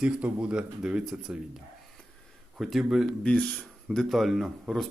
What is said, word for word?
ті, хто буде дивитися це відео. Хотів би більш детально розповісти.